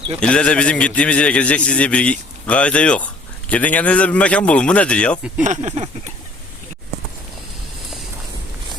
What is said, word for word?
İlle de bizim gittiğimiz yere gideceksiniz diye bir kaide yok. Gidin kendinize bir mekan bulun. Bu nedir ya?